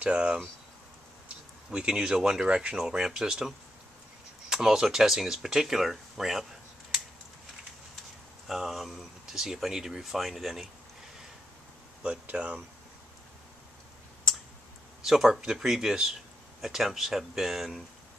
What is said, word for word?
um, we can use a one-directional ramp system. I'm also testing this particular ramp um, to see if I need to refine it any. But um, so far the previous attempts have been